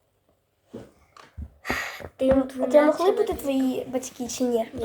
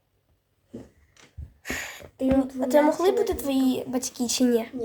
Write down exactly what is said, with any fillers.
Ти, а це могли бути твої батьки чи ні?